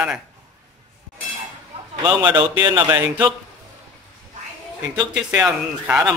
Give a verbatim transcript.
này. Vâng, và đầu tiên là về hình thức. Hình thức chiếc xe khá là